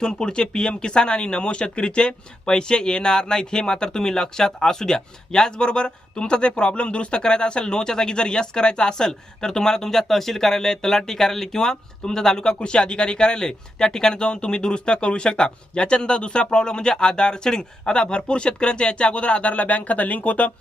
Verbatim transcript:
इथून पुढचे पीएम किसान आणि नमो शेतकरीचे पैसे येणार नाहीत, हे मात्र तुम्ही लक्षात असू द्या। याचबरोबर तुमचा जे प्रॉब्लेम दुरुस्त करायचा असेल, नोच्या जागी जर यस करायचा असेल तर तुम्हाला तुमच्या तहसील कार्यालय, तलाठी कार्यालय किंवा तुमचा तालुका कृषी अधिकारी कार्यालय त्या ठिकाणी जाऊन तुम्ही दुरुस्त करू शकता। याच्यानंतर दुसरा प्रॉब्लेम म्हणजे आधार सीडिंग। आता भरपूर शेतकऱ्यांचे याच्या अगोदर आधारला बँक खातं लिंक होतं,